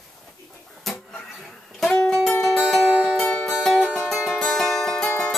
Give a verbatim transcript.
(no speech)